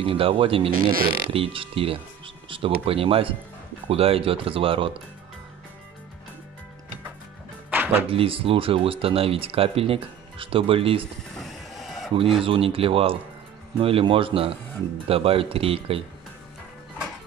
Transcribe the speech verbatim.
Не доводим миллиметра три-четыре, чтобы понимать, куда идет разворот. Под лист лучше установить капельник, чтобы лист внизу не клевал. Ну или можно добавить рейкой.